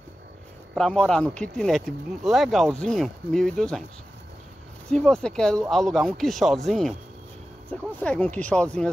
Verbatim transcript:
para morar no kitnet legalzinho, mil e duzentos. Se você quer alugar um quichozinho, você consegue um quichozinho